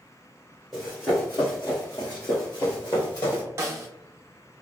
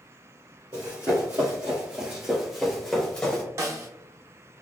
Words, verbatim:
(no speech)